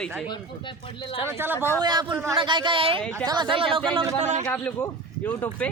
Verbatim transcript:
चला चला भाऊ आपण पुढे काय काय आहे चला चला लवकर लवकर आपले को यूट्यूब पे